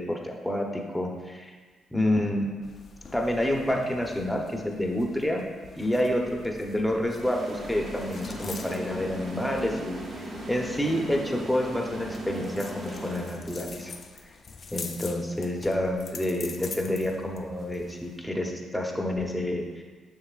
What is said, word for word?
deporte acuático. Mm, también hay un parque nacional que es el de Utria y hay otro que es el de los resguardos, que también es como para ir a ver animales. Y en sí el Chocó es más una experiencia como con la naturaleza. Entonces ya de, dependería como de si quieres, estás como en ese